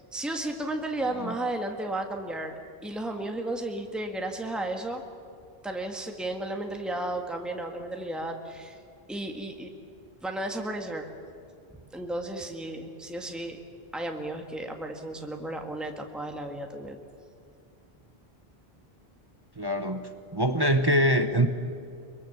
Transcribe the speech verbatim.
Sí o sí, tu mentalidad más adelante va a cambiar y los amigos que conseguiste gracias a eso, tal vez se queden con la mentalidad o cambien a otra mentalidad y, y- y van a desaparecer. Entonces sí, sí o sí, hay amigos que aparecen solo para una etapa de la vida también. Claro. ¿Vos crees que en